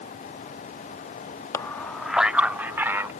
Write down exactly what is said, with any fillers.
Frequency change.